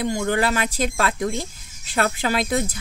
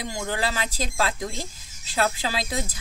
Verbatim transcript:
মুরলা মাছের পাতুরি সব সময় তো